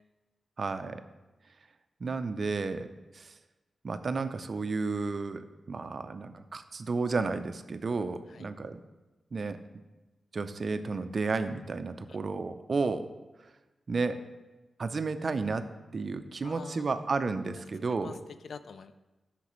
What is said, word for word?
はい。なんで、またなんかそういう、まあ、なんか活動じゃないですけど、はい。なんかね、女性との出会いみたいなところを、ね、始めたいなっていう気持ちはああ、あるんでいや、すけそれは素ど、敵だと思い